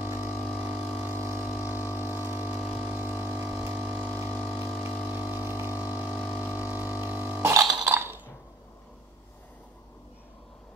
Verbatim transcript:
(no speech)